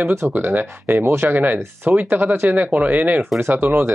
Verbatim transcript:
不足でね、えー、申し訳ないです。そういった形でね、この エーエヌエー のふるさと納税